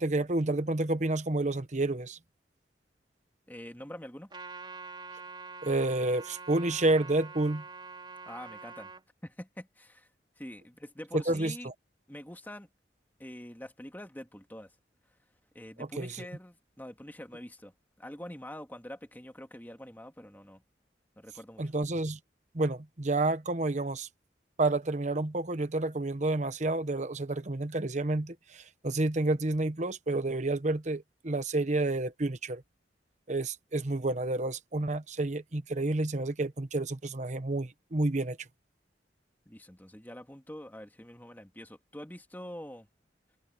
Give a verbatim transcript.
te quería preguntar de pronto qué opinas como de los antihéroes. Eh, nómbrame alguno. Eh, Punisher, Deadpool. Ah, me encantan. Sí, de ¿Qué por te has sí visto? me gustan eh, las películas Deadpool, todas. Eh, de Ok, sí. Punisher, no, de Punisher no he visto. Algo animado, cuando era pequeño creo que vi algo animado, pero no, no, no recuerdo mucho. Entonces, bueno, ya como digamos, para terminar un poco, yo te recomiendo demasiado, de verdad, o sea, te recomiendo encarecidamente. No sé si tengas Disney Plus, pero deberías verte la serie de The Punisher. Es, es muy buena, de verdad, es una serie increíble y se me hace que The Punisher es un personaje muy, muy bien hecho. Listo, entonces ya la apunto, a ver si hoy mismo me la empiezo. ¿Tú has visto